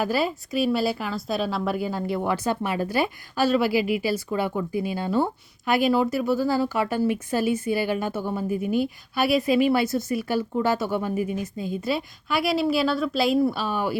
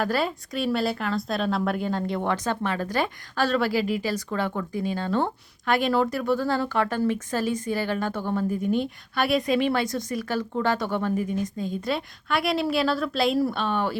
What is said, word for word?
ಆದರೆ ಸ್ಕ್ರೀನ್ ಮೇಲೆ ಕಾಣಿಸ್ತಾ ಇರೋ ನಂಬರ್ಗೆ ನನಗೆ ವಾಟ್ಸಪ್ ಮಾಡಿದ್ರೆ ಅದ್ರ ಬಗ್ಗೆ ಡೀಟೇಲ್ಸ್ ಕೂಡ ಕೊಡ್ತೀನಿ ನಾನು. ಹಾಗೆ ನೋಡ್ತಿರ್ಬೋದು ನಾನು ಕಾಟನ್ ಮಿಕ್ಸಲ್ಲಿ ಸೀರೆಗಳನ್ನ ತೊಗೊಂಬಂದಿದ್ದೀನಿ. ಹಾಗೆ ಸೆಮಿ ಮೈಸೂರು ಸಿಲ್ಕಲ್ಲಿ ಕೂಡ ತೊಗೊಂಬಂದಿದ್ದೀನಿ ಸ್ನೇಹಿತರೆ. ಹಾಗೆ ನಿಮ್ಗೆ ಏನಾದರೂ ಪ್ಲೈನ್